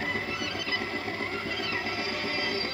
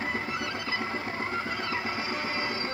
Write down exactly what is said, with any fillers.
(no speech)